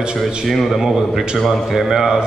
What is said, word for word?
većinu da mogu da pričaju van teme, a